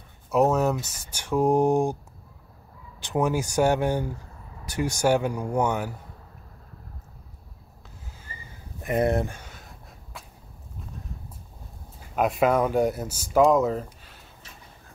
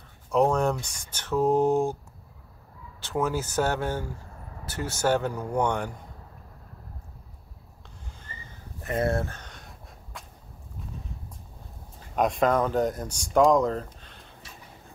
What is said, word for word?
O M's tool twenty-seven two seventy-one. And I found an installer